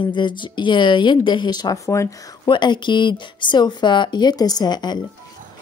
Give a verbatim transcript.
يندهش عفوا وأكيد سوف يتساءل.